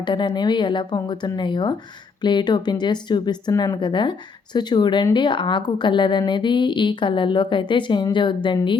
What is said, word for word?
Water అనేవి ఎలా పొంగుతున్నాయో plate open చేసి చూపిస్తున్నాను కదా. సో చూడండి ఆకు కలర్ అనేది ఈ కలర్లోకి అయితే చేంజ్ అవుద్దండి.